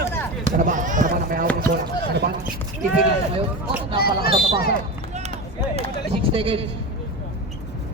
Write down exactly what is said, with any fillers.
Ano ba? Ano ba na may hawak ng bola? Ano ba? Ipigil na ngayon. Oh, napalakas ang tapasan. six seconds.